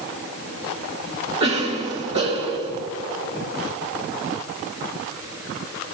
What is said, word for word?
(no speech)